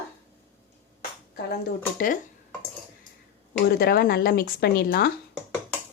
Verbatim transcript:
கலந்து விட்டுட்டு ஒரு தடவை நல்லா மிக்ஸ் பண்ணிடலாம்.